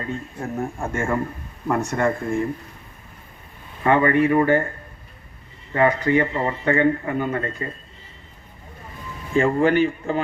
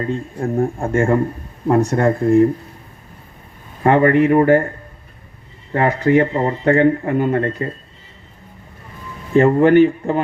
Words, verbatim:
വഴി എന്ന് അദ്ദേഹം മനസ്സിലാക്കുകയും ആ വഴിയിലൂടെ രാഷ്ട്രീയ പ്രവർത്തകൻ എന്ന നിലയ്ക്ക് യൗവനയുക്തമായ